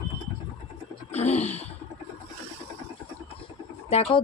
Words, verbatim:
দেখো